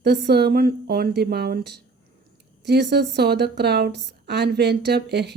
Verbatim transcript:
The Sermon on the Mount. Jesus saw the crowds and went up a